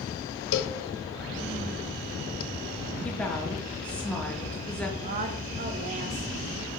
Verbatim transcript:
He bowed, smiled. Is that hot? Oh, yes.